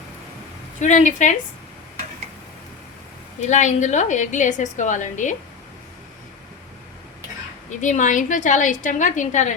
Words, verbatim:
చూడండి ఫ్రెండ్స్, ఇలా ఇందులో ఎగ్లు వేసేసుకోవాలండి. ఇది మా ఇంట్లో చాలా ఇష్టంగా తింటారండి.